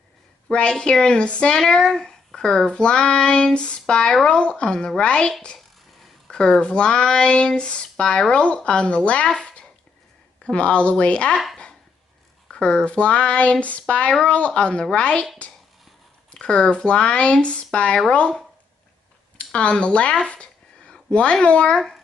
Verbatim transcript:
Right here in the center, curved lines, spiral on the right, curved lines, spiral on the left, come all the way up, curved line, spiral on the right, curved line, spiral on the left, one more,